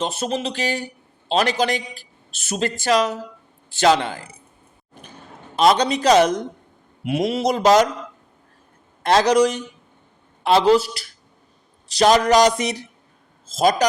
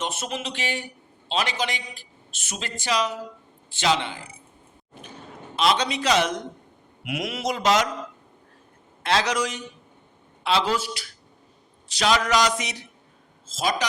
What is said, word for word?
দর্শক বন্ধুকে অনেক অনেক শুভেচ্ছা জানায়। আগামীকাল মঙ্গলবার এগারোই আগস্ট চার রাশির হঠাৎ